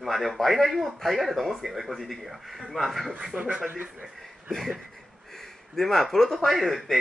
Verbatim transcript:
まあでも倍なりも大概だと思うんですけどね、個人的には。まあそんな感じですね。で、でまあプロトファイルって